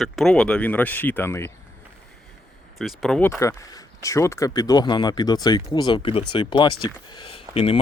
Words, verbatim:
провода він розчитаний. Тобто проводка чітко підогнана під оцей кузов, під оцей пластик і немає